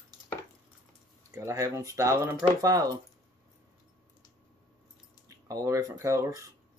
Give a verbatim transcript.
Gotta have them styling and profiling. All the different colors.